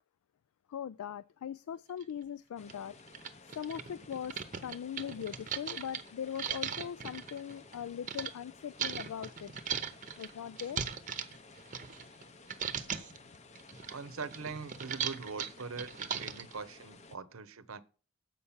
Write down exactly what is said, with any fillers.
Oh, that. I saw some pieces from that. Some of it was stunningly beautiful, but there was also something a little unsettling about it. Was not there? Unsettling is a good word for it. It made me question authorship and